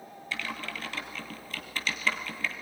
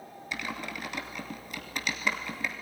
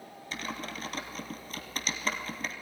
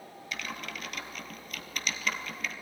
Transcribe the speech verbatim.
(no speech)